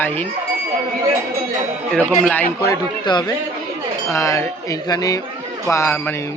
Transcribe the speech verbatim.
Line এরকম line করে ঢুকতে হবে। আর এইখানে মানে